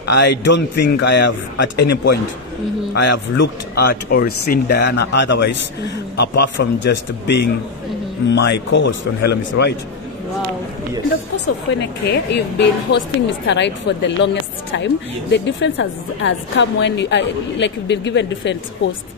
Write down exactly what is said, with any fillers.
I don't think I have at any point mm-hmm. I have looked at or seen Diana otherwise mm-hmm. apart from just being mm-hmm. my co-host on Hello Mister Right. Wow. Yes. And of course, Ofweneke, you've been hosting Mister Right for the longest time. Yes. The difference has, has come when you, uh, like you've been given different hosts.